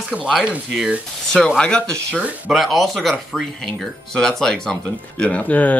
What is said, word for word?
A couple items here. So I got the shirt, but I also got a free hanger. So that's like something, you know? Yeah.